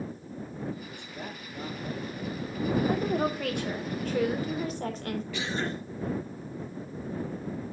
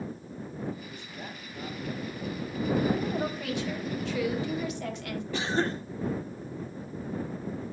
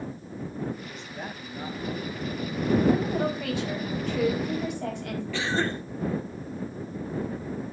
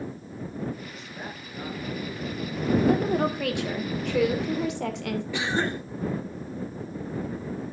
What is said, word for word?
Like a little creature, true to her sex instinct.